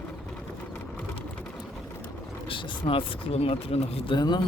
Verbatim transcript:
шістнадцять кілометрів на годину.